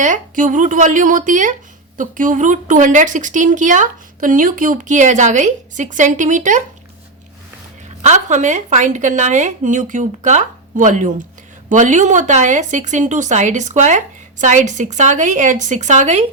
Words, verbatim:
Cube root volume होती है, तो cube root two hundred sixteen किया तो न्यू क्यूब की एज आ गई सिक्स सेंटीमीटर। अब हमें फाइंड करना है न्यू क्यूब का वॉल्यूम। वॉल्यूम होता है six into side square, side six आ गई, एज सिक्स आ गई,